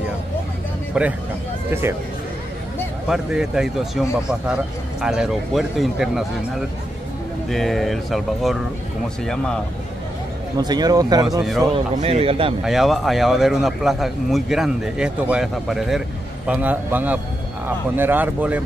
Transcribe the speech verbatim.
fresca. Es cierto. Parte de esta situación va a pasar al aeropuerto internacional de El Salvador, ¿cómo se llama? Monseñor Oscar Monseñor Romero sí, y Galdame. Allá va, allá va a haber una plaza muy grande. Esto va a desaparecer. Van a, van a, a poner árboles.